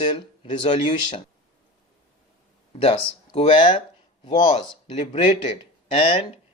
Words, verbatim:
resolution. Thus, Kuwait was liberated and